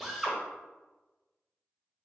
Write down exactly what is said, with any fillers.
(no speech)